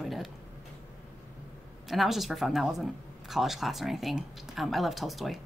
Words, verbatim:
we did. And that was just for fun. That wasn't college class or anything. Um, I love Tolstoy.